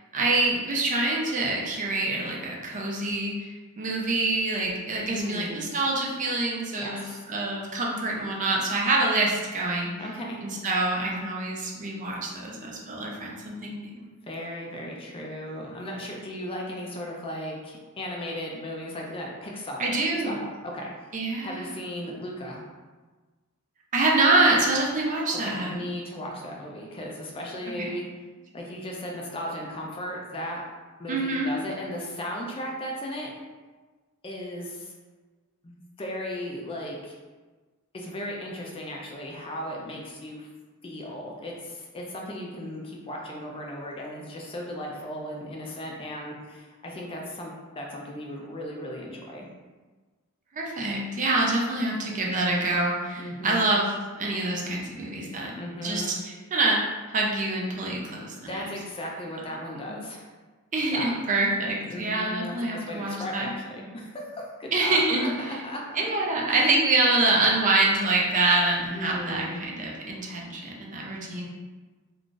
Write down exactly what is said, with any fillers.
I was trying to curate, like, a cozy movie, like, that gives me, like, Mm, nostalgia feelings of yes. of comfort and whatnot, so I have a list going, Okay. and so I can always rewatch those as filler find something new. Very, very true. I'm not sure, do you like any sort of, like, animated movies, like, uh, I Pixar do. style? Okay. Have you Yeah. seen Luca? I have not, so I'll definitely watch Okay, you that. need to watch that movie because, Okay. especially, like you just said, nostalgia and comfort, that movie Mhm. does it, and the soundtrack that's in it is very, like, it's very interesting actually how it makes you feel. It's it's something you can keep watching over and over again. It's just so delightful and innocent, and I think that's some that's something you would really, really enjoy. Perfect. Yeah, I'll definitely have to give that a go. I Mhm. love any of those kinds of movies that Mhm. just kinda hug you and pull you close the That's most. exactly what that one Um does. Yeah. Perfect. Yeah, I'll Mhm. That's the definitely have best to way to watch describe it, that. actually. Good job. Yeah, I think being able to unwind like that and have that Mm. kind of intention and that routine.